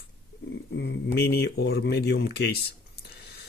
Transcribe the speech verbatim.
mini or medium case.